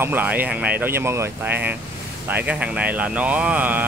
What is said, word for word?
Không loại hàng này đâu nha mọi người, tại tại cái hàng này là nó